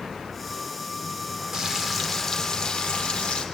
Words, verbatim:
(no speech)